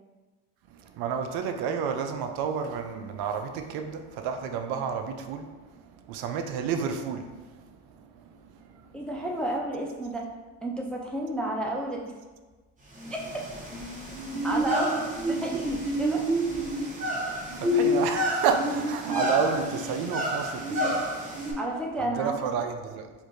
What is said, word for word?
ما انا قلت لك ايوه لازم اطور من من عربيه الكبده، فتحت جنبها عربيه فول وسميتها ليفرفول. ايه ده حلو قوي الاسم ده، انتوا فاتحين ده على اول على اول تسعين كده، فاتحين على اول التسعين وفي نص التسعين على فكره. انا عندنا فرعين دلوقتي.